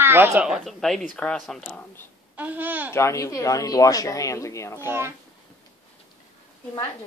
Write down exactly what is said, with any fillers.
What's up? What's up? Babies cry sometimes. Mm-hmm. Johnny, you Johnny, you need to wash your hands again, okay? Yeah. You might just